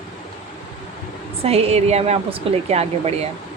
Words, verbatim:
सही एरिया में आप उसको लेके आगे बढ़िए।